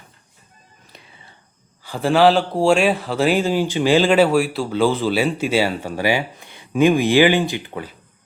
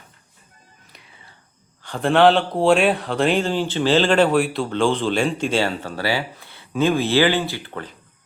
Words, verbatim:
ಹದಿನಾಲ್ಕೂವರೆ ಹದಿನೈದು ಇಂಚು ಮೇಲ್ಗಡೆ ಹೋಯಿತು ಬ್ಲೌಸು ಲೆಂತ್ ಇದೆ ಅಂತಂದರೆ ನೀವು ಏಳು ಇಂಚ್ ಇಟ್ಕೊಳ್ಳಿ.